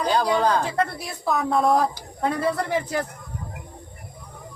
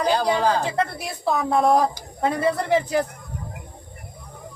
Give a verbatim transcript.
ticket తీసుకో అన్నారు, మనం రిజర్వేట్ చేసి